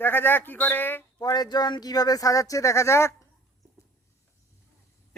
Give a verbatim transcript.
দেখা যাক কি করে পরের জন কিভাবে সাজাচ্ছে দেখা যাক।